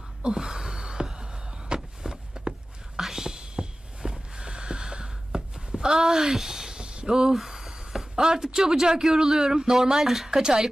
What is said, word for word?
Oh. Ay. Ay. Of. Artık çabucak yoruluyorum. Normaldir. Kaç aylık